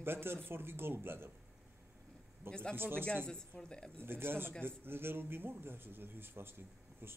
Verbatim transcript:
better for the gallbladder. But yes, and for fasting, the gases, for the, the gas, stomach gas. There will be more gases if he's fasting because